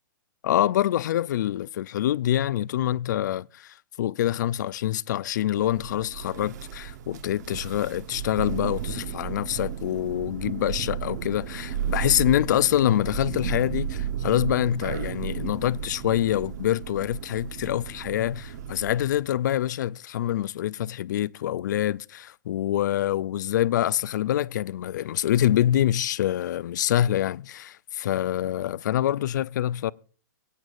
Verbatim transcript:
اه برضو حاجة في ال- في الحدود دي يعني، طول ما انت فوق كده خمسة وعشرين ستة وعشرين، اللي هو انت خلاص اتخرجت وابتديت تشغل تشتغل بقى وتصرف على نفسك وتجيب بقى الشقة وكده. بحس ان انت اصلا لما دخلت الحياة دي خلاص بقى انت يعني نضجت شوية وكبرت وعرفت حاجات كتير قوي في الحياة. فساعتها تقدر بقى يا باشا تتحمل مسؤولية فتح بيت وأولاد و... وازاي بقى، اصل خلي بالك يعني م- مسؤولية البيت دي مش مش سهلة يعني. ف... فأنا برضو شايف كده بصراحة.